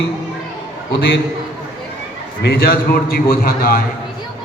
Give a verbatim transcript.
ওদের মেজাজ মর্জি বোঝা দায়।